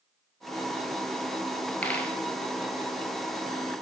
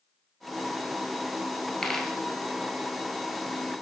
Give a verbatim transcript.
(no speech)